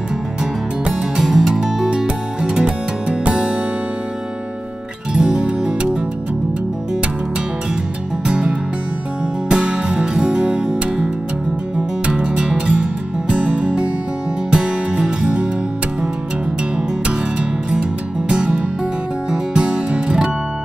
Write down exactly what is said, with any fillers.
(no speech)